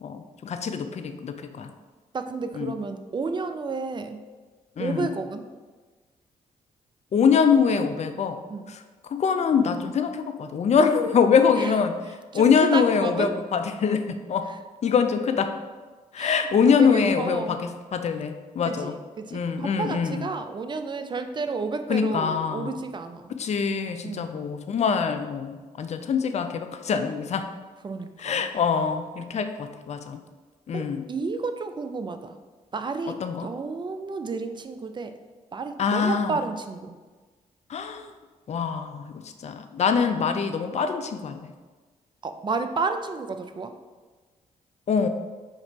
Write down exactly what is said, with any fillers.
어, 좀 가치를 높일, 높일 거야. 나 근데 그러면 음. 오 년 후에 오백억은? 음. 오 년 후에 오백억? 음. 그거는 나 좀 생각해볼 것 같아. 오 년 후에 오백억이면 오 년 후에 오백억 받을래. 어, 이건 좀 크다. 오 년 후에 오백억 받, 받을래. 맞아. 그치. 음, 화폐 음, 가치가 음. 오 년 후에 절대로 오백 배로 그러니까. 오르지가 않아. 그치. 진짜 뭐 정말 뭐 완전 천지가 개벽하지 않는 이상. 그러니까. 어, 이렇게 할 것 같아. 맞아. 음. 어, 이거 좀 궁금하다. 말이 어떤 거? 너무 느린 친구 대 말이 아. 너무 빠른 친구. 와, 이거 진짜 나는 말이 너무 빠른 친구 할래. 어, 말이 빠른 친구가 더 좋아? 어.